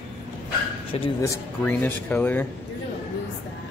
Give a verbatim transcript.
Should I do this greenish color?